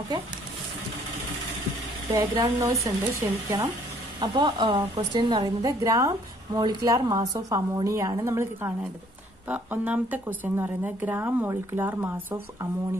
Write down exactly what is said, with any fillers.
Okay, background noise ഉണ്ട്, ക്ഷമിക്കണം. അപ്പോൾ ക്വസ്റ്റ്യൻ എന്ന് പറയുന്നത് gram molecular mass of ammonia ആണ് നമ്മൾക്ക് കാണേണ്ടത്. അപ്പോൾ ഒന്നാമത്തെ ക്വസ്റ്റ്യൻ എന്ന് പറയുന്നത് gram molecular mass of ammonia.